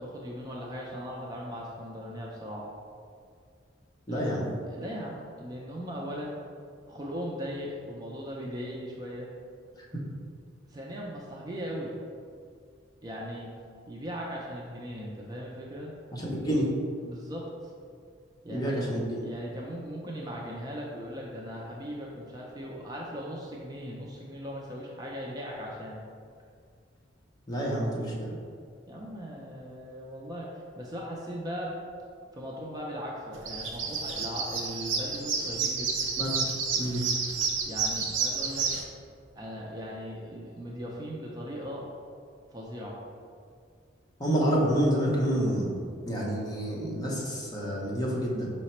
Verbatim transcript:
باخد يومين ولا حاجه عشان اعرف اتعامل مع اسكندرانيه بصراحه. لا يا عم. لا يا عم، لان هم اولا خلقهم ضيق والموضوع ده بيضايقني شويه. ثانيا مصلحجيه قوي، يعني يبيعك عشان الجنيه، انت فاهم الفكره. عشان الجنيه. بالظبط. يبيعك يعني عشان الجنيه. يعني كان ممكن ممكن يمعجنها لك ويقول لك ده انا حبيبك ومش عارف ايه، وعارف لو نص جنيه نص جنيه اللي هو ما يساويش حاجه يبيعك عشان. لا يا عم ما تقولش كده. يا عم آه، والله بس بقى حسيت بقى في مطروح بقى بالعكس بقى. يعني في مطروح الع- البني دول طيبين جدا. ما مم. يعني مش عايز اقول لك، انا يعني مضيافين بطريقه فظيعه. هم العرب عموما زمان كانوا يعني ناس آه، مضيافة جدا.